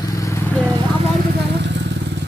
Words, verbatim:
अब और बजाना।